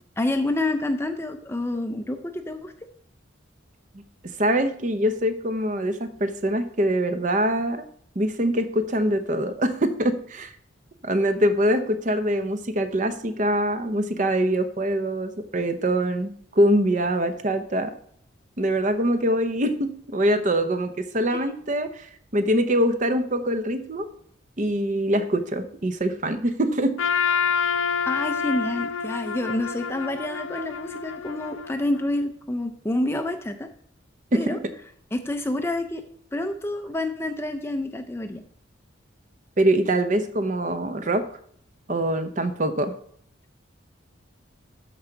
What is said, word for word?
¿Hay alguna cantante o, o grupo que te guste? Sabes que yo soy como de esas personas que de verdad dicen que escuchan de todo. Donde te puedo escuchar de música clásica, música de videojuegos, reggaetón, cumbia, bachata. De verdad como que voy, voy a todo, como que solamente me tiene que gustar un poco el ritmo y la escucho y soy fan. Ay, genial, ya, yo no soy tan variada con la música como para incluir como cumbia o bachata, pero estoy segura de que pronto van a entrar ya en mi categoría. Pero y tal vez como rock o tampoco.